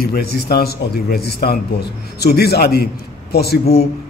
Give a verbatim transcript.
the resistance of the resistant bus. So these are the possible